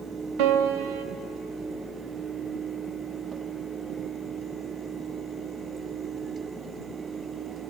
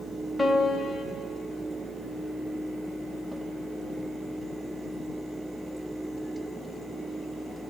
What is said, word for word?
(no speech)